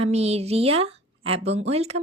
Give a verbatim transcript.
আমি রিয়া এবং ওয়েলকাম